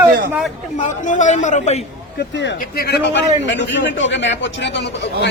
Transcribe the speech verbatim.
ਮਾਤਮੂ Y ਮਾਰੋ ਬਾਈ ਕਿੱਥੇ ਆ ਕਿੱਥੇ ਖੜੇ ਪਤਾ ਨਹੀਂ ਮੈਨੂੰ ਵੀਹ ਮਿੰਟ ਹੋ ਗਏ ਮੈਂ ਪੁੱਛ ਰਿਹਾ ਤੁਹਾਨੂੰ